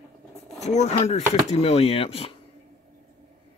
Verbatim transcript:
four hundred fifty milliamps.